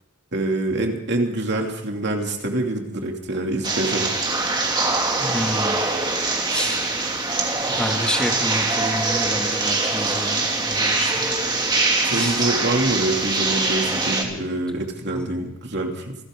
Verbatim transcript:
Ee, en, en güzel filmler listeme girdi direkt yani izledim. Hmm. Ben de şey yapayım not alayım bunu ben de belki izlerim arkadaşlar. Senin de var mı böyle yakın zamanda izlediğin, e, etkilendiğin güzel bir film?